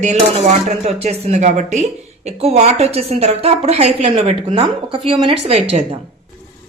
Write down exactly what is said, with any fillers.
దీనిలో ఉన్న వాటర్ అంతా వచ్చేస్తుంది కాబట్టి ఎక్కువ వాటర్ వచ్చేసిన తర్వాత అప్పుడు హై ఫ్లేమ్ లో పెట్టుకుందాం. ఒక ఫ్యూ మినిట్స్ వెయిట్ చేద్దాం.